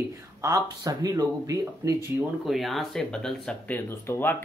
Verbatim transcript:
आप सभी लोग भी अपने जीवन को यहाँ से बदल सकते हैं दोस्तों। वाकई